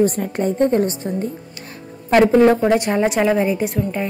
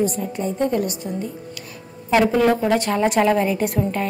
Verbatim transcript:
చూసినట్లయితే తెలుస్తుంది. పరుపుల్లో కూడా చాలా చాలా వెరైటీస్ ఉంటాయి.